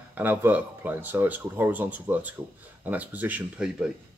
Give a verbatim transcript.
and our vertical plane. So it's called horizontal vertical, and that's position P B.